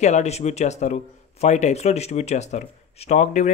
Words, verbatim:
ఎలా డిస్ట్రిబ్యూట్ చేస్తారు? Five టైప్స్లో distribute చేస్తారు. Stock dividend